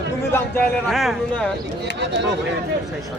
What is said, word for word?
তুমি দাম চাইলে না